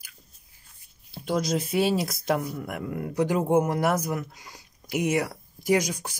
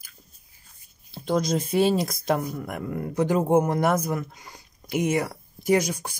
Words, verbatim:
Тот же Феникс, там по-другому назван. И те же вкуса.